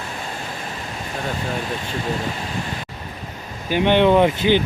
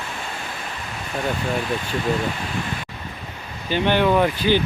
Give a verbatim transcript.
tərəflərdəki belə. Demək olar ki,